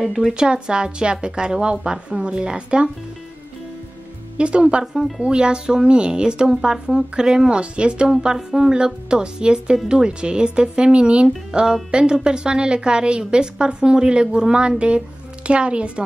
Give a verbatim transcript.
dulceața aceea pe care o au parfumurile astea. Este un parfum cu iasomie, este un parfum cremos, este un parfum lăptos, este dulce, este feminin. Uh, pentru persoanele care iubesc parfumurile gurmande, chiar este